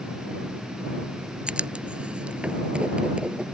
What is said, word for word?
(no speech)